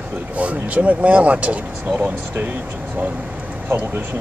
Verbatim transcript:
could argue Jim McMahon went to. It's not on stage. It's on television.